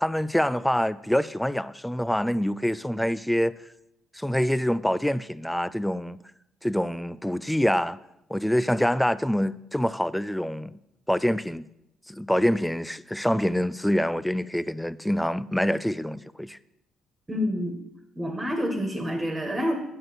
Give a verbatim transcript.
他们这样的话比较喜欢养生的话，那你就可以送他一些送他一些这种保健品呐、这种这种补剂呀。我觉得像加拿大这么这么好的这种保健品保健品商品这种资源，我觉得你可以给他经常买点这些东西回去。嗯，我妈就挺喜欢这类的，但是